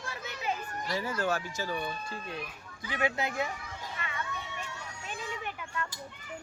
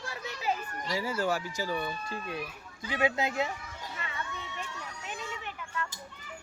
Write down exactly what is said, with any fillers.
रहने दो अभी, चलो ठीक है। तुझे बैठना है क्या?